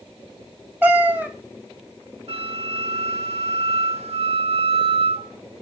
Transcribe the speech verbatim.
(no speech)